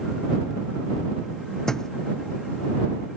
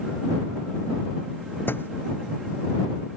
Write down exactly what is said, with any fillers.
(no speech)